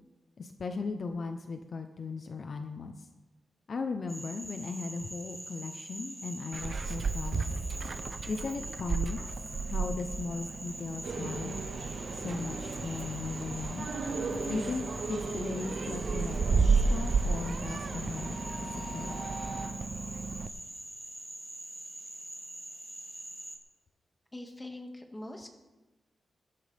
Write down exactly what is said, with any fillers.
especially the ones with cartoons or animals. I remember when I had a whole collection and I was so proud. Isn't it funny how the smallest details matter so much when we were young? Do you think kids today still collect this stuff or does it have disappeared? I think most